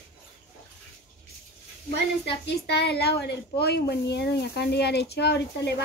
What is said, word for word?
Bueno, aquí está el agua del pollo. Bueno, y doña Candy ya le echó, ahorita le va